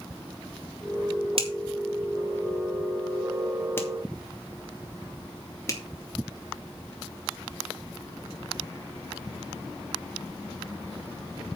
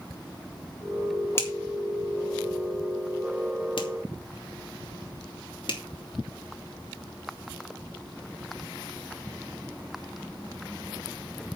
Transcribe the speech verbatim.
(no speech)